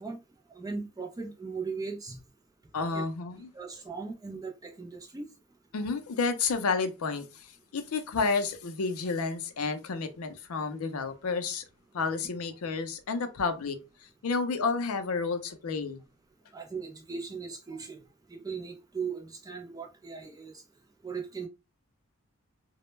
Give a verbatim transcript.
what when profit motivates can Uh-huh. be uh, strong in the tech industry. Mm-hmm. That's a valid point. It requires vigilance and commitment from developers, policymakers, and the public. You know, we all have a role to play. I think education is crucial. People need to understand what A I is, what it can